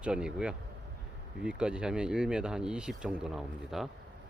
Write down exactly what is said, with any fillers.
전이고요. 위까지 하면 일 미터 한 이십 정도 나옵니다.